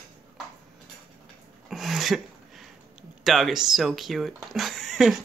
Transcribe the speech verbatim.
Dog is so cute.